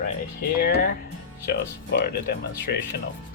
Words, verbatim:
right here, just for the demonstration of